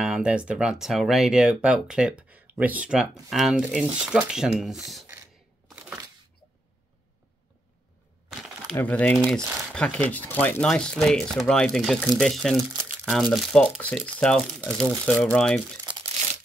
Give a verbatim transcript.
And there's the Radtail radio, belt clip, wrist strap and instructions. Everything is packaged quite nicely. It's arrived in good condition, and the box itself has also arrived